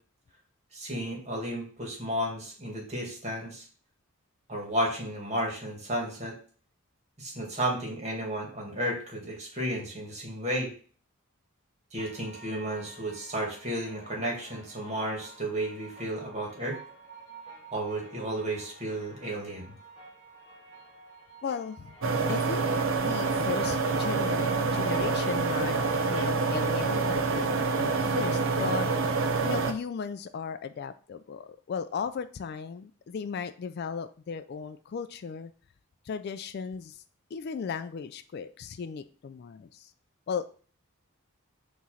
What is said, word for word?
Seeing Olympus Mons in the distance or watching the Martian sunset is not something anyone on Earth could experience in the same way. Do you think humans would start feeling a connection to Mars the way we feel about Earth? Or would it always feel alien? Well, I think the first gener- generation might feel alien at first, but you know, humans are adaptable. Well, over time, they might develop their own culture, traditions, even language quirks unique to Mars. Well,